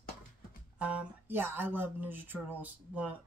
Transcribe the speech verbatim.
Um, yeah, I love Ninja Turtles. Love,